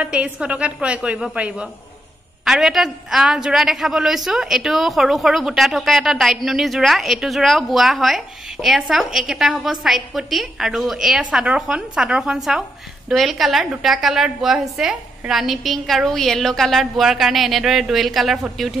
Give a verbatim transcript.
তেইশ টকাত ক্ৰয় কৰিব পাৰিব আৰু এটা জোৰা দেখাব লৈছো এটো সৰু সৰু বুটা থকা এটা ডাইট নুনি জোৰা এটো জোৰাও বুৱা হয় এয়া চাওক একেটা হ'ব সাইড পটি আৰু এয়া চাদৰখন চাদৰখন চাওক ডুৱেল কালাৰ দুটা কালাৰত বুৱা হৈছে ৰানী পিংক আৰু ইয়েলো কালাৰত বুৱাৰ কাৰণে এনেদৰে ডুৱেল কালাৰ ফটি উঠি